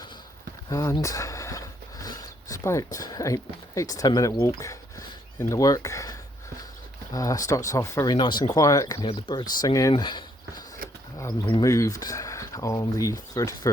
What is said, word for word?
and it's about eight, eight to ten minute walk into work. Uh, starts off very nice and quiet, can hear the birds singing. Um, we moved on the thirty-first